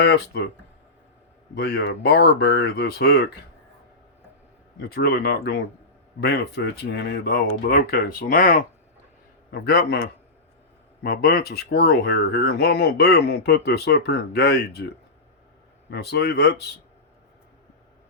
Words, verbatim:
past the, the uh, barb area of this hook, it's really not going to benefit you any at all. But okay, so now I've got my my bunch of squirrel hair here, and what I'm going to do, I'm going to put this up here and gauge it. Now see, that's